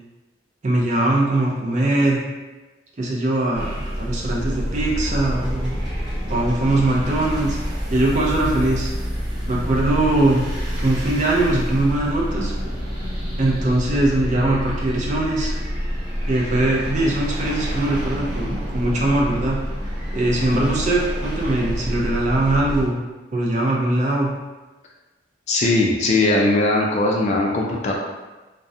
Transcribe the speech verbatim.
y me llevaban como a comer, qué sé yo, a, a restaurantes de pizza o, o a un famoso McDonald's, y yo con eso era feliz. Me acuerdo que un fin de año me saqué muy buenas notas, entonces me llevaron al parque de diversiones, y fue, son experiencias que uno recuerda con, con mucho amor, ¿verdad? Eh, sin embargo, usted, cuénteme si le regalaban algo o lo llevaban a algún lado. Sí, sí, a mí me daban cosas, me daban computador.